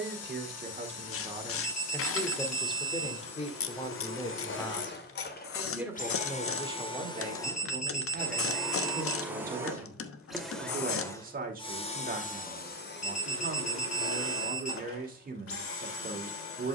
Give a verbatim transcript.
tears to your husband and daughter, and plead that it is forbidden to weep for one who lives in God. How beautiful it may wish for one day you will leave heaven, whose words are written. Away on the side street from Batman, walking calmly, no longer various humans, except those who were